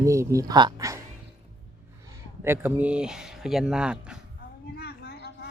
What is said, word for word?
นี่มีพระแล้วก็มีพญานาค